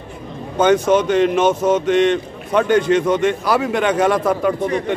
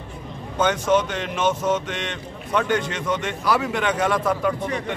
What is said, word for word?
पाँच सौ ते नौ सौ ते साढ़े छे सौ ते आ भी मेरा ख्याल है सत्त अठ सौ के उत्ते